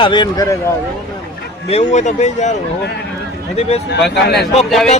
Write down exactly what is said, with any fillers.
બેન ઘરે જાવ બેવું હોય તો બે જાવ નથી બેસવું તમને સમજાવે